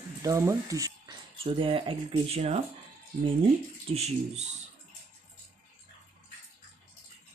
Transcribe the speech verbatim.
dermal tissue. So they are aggregation of many tissues.